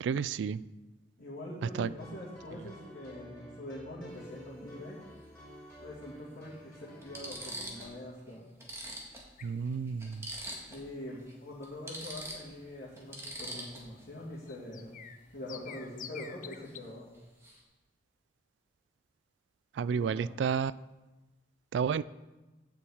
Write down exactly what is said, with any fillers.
Creo que sí. Igual Hasta un espacio de asteroides que su demonio, que se llama Mini-Me, resultó ser, ser criado por una madrastra. Mm. Y cuando todo esto va aquí haciendo su información, dice, y de repente dice, pero ¿por qué se quedó? Ah, pero igual está, está bueno.